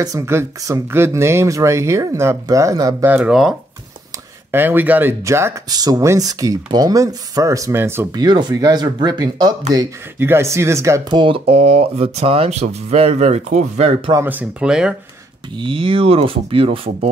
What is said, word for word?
Get some good some good names right here. Not bad, not bad at all. And we got a Jack Suwinski, Bowman first, man. So beautiful. You guys are bripping update. You guys see this guy pulled all the time. So very, very cool. Very promising player. Beautiful, beautiful Bowman.